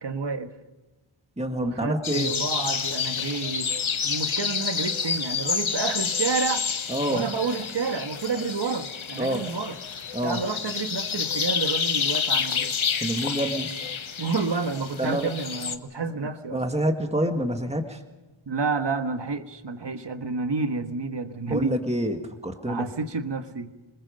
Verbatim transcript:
كان واقف. يا نهار، انت عملت ايه؟ بعض انا جريت. المشكله ان انا جريت فين؟ يعني الراجل في اخر الشارع وانا في اول الشارع، المفروض اجري لورا. انا اجري لورا. يعني رحت اجري في نفس الاتجاه اللي الراجل اللي واقف عنده. كان مجنون يا ابني. والله انا ما كنتش عارف يا ابني، ما كنتش حاسس بنفسي. ما مسككش؟ طيب ما مسككش؟ لا لا ما لحقش ما لحقش ادرينالين يا زميلي، ادرينالين. بقول لك ايه، فكرتني، ما حسيتش بنفسي.